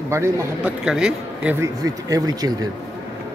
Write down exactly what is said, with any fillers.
बड़े मोहब्बत करें एवरी विथ एवरी चिल्ड्रन।